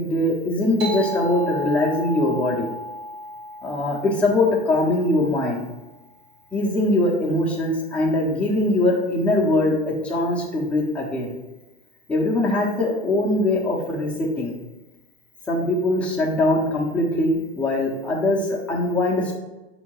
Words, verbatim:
It isn't just about relaxing your body, uh, it's about calming your mind, easing your emotions, and uh, giving your inner world a chance to breathe again. Everyone has their own way of resetting. Some people shut down completely, while others unwind